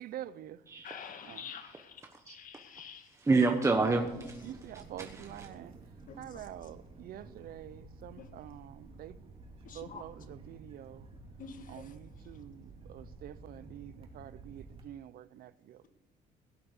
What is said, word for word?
gider weer. Yeah, I'm still out here. You see, I supposed to be lying. How about yesterday? Some um, they uploaded a video on YouTube of Stephon Diggs and Cardi B at the gym working out together.